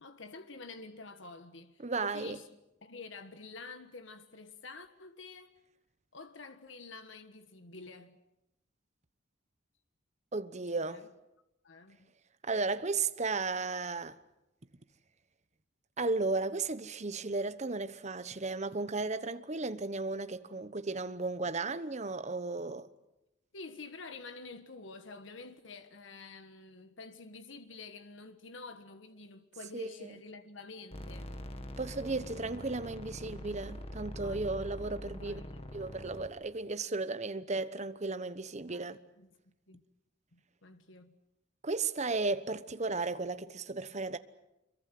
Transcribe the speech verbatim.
Ok, sempre rimanendo in tema soldi, Vai. preferisci una carriera brillante ma stressante o tranquilla ma invisibile? Oddio. Eh? Allora, questa... Allora, questa è difficile, in realtà non è facile, ma con carriera tranquilla intendiamo una che comunque ti dà un buon guadagno o... Sì, sì, però rimane nel tuo, cioè ovviamente ehm, penso invisibile che non ti notino, quindi non puoi Sì, crescere sì. relativamente. Posso dirti tranquilla ma invisibile, tanto io lavoro per vivere, non vivo per lavorare, quindi assolutamente tranquilla ma invisibile. Eh, sì, sì, anch'io. Questa è particolare, quella che ti sto per fare adesso.